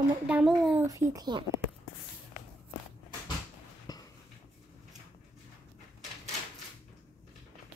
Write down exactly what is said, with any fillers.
Comment down below if you can.